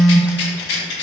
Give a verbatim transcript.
(no speech)